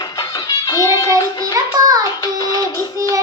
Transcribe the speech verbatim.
ஈர சரித்திர பாட்டு விசிய